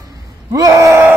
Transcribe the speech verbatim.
Whoa!